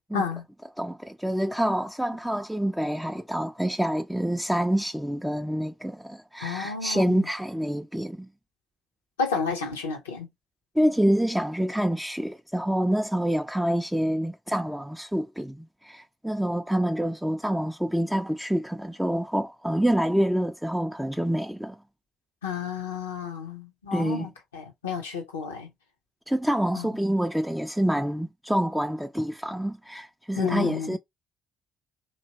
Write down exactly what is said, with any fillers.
日本的东北，就是靠算靠近北海道，再下来就是山形跟那个仙台那一边。为什么会想去那边？因为其实是想去看雪，之后那时候也有看到一些那个藏王树冰，那时候他们就说藏王树冰再不去，可能就后呃越来越热之后，可能就没了啊。对、哦、，OK， 没有去过哎、欸。就藏王树冰，我觉得也是蛮壮观的地方，就是它也是